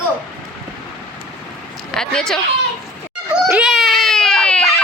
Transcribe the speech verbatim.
At nyo, Cho? Yay!